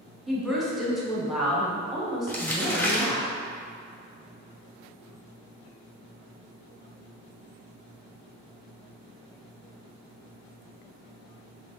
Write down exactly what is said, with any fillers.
He burst into a loud, almost merry laugh.